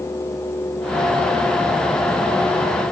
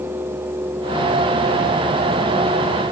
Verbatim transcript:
(no speech)